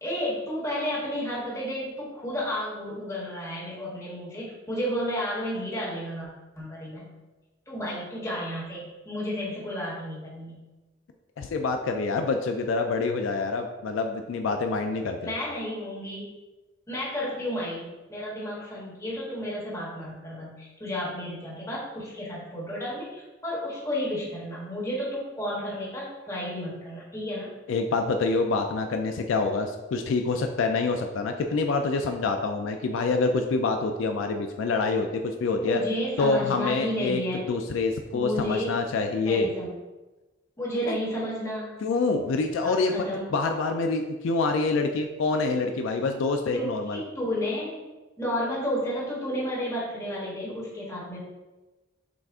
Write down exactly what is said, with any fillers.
ए तू पहले अपनी हरकतें देख, तू खुद आग उ- उगल रहा है मेरे को अपने मुंह से, मुझे बोल रहा है आग में घी डाल देगा गंगारी में। तू भाई तू जा यहाँ से, मुझे तेरे से कोई बात ही नहीं करनी है। ऐसे बात कर रही है यार, बच्चों की तरह बड़ी हो जाए यार अब, मतलब इतनी बातें माइंड नहीं करते। मैं नहीं लूंगी, मैं करती हूँ माइंड। मेरा दिमाग सनकी है तो तू मेरे से बात मत कर बस। तू जा अपनी ऋचा के पास, उसके साथ फोटो डालने और उसको ही विश करना, मुझे तो तू कॉल करने का ट्राई भी मत करना, ठीक है ना? एक बात बताइए, बात ना करने से क्या होगा? कुछ ठीक हो सकता है? नहीं हो सकता ना। कितनी बार तुझे समझाता हूँ मैं कि भाई अगर कुछ भी बात होती है हमारे बीच में, लड़ाई होती है, कुछ भी होती है, मुझे तो समझना हमें ही नहीं एक है। दूसरे को मुझे समझना चाहिए। नहीं समझ मुझे अरे नहीं समझना। क्यों रीचा? और बस ये खत्म। बार बार में री- क्यों आ रही है ये लड़की? कौन है ये लड़की भाई? बस दोस्त है एक क्योंकि नॉर्मल। तूने नॉर्मल दोस्त है ना, तो तूने मेरे बर्थडे वाले दिन उसके साथ में